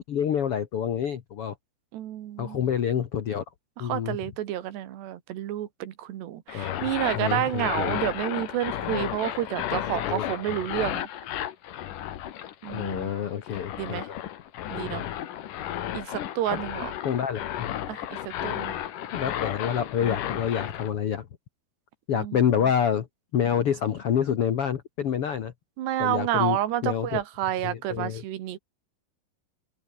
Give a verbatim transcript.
เลี้ยงแมวหลายตัวไงถูกเปล่าอืเขาคงไม่ได้มเลี้ยงตัวเดียวหรอกอืเขาอาจมจะเลี้ยงตัวเดียวก็ได้นะแบบเป็นลูกเป็นคุณหนูอ่ามีหน่อยก็ได้เหงาเดี๋ยวไม่มีเพื่อนคุยเพราะว่าคุยกับเจ้าของก็คงไม่รู้เรื่องอือ่ามโอเคโอเคดีไหมดีเนาะอีกสักตัวหนึ่งเหรอคงได้แหละอ่ะอีกสักตัวหนึ่งแล้วแต่ว่าเราเอออยากเราอยากทำอะไรอยากอยากอืเป็นแบบว่ามแมวที่สำคัญที่สุดในบ้านก็เป็นไม่ได้นะไม่แบบเอาเหงาอยากเป็นแล้วมันแมจะคุยกับใครแบอะเกิดมาบเออชีวิตนี้